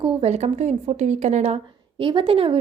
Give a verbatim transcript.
ಎಲ್ಲರಿಗೂ welcome to info TV Kannada. ಇವತ್ತಿನ